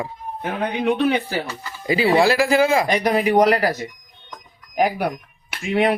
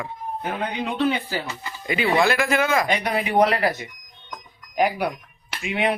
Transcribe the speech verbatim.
এখন এটি নতুন এসছে এখন। এটি ওয়ালেট আছে দাদা? একদম, এটি ওয়ালেট আছে, একদম প্রিমিয়াম